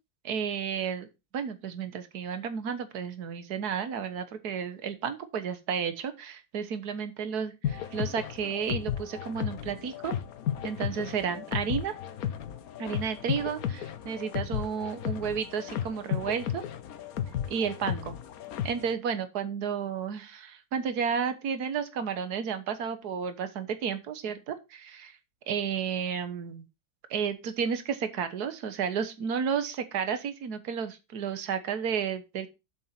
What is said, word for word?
Eh, bueno, pues mientras que iban remojando, pues no hice nada, la verdad, porque el panko pues ya está hecho. Entonces simplemente lo, lo saqué y lo puse como en un platico. Entonces era harina, harina de trigo, necesitas un, un huevito así como revuelto y el panko. Entonces, bueno, cuando, cuando ya tienen los camarones, ya han pasado por bastante tiempo, ¿cierto? em, eh, tú tienes que secarlos, o sea, los, no los secar así, sino que los, los sacas de, del